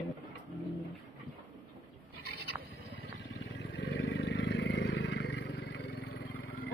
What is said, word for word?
(no speech)